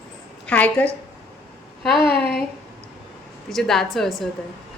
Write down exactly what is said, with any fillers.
हाय कर. हाय. तिचे दात सळसळत आहे.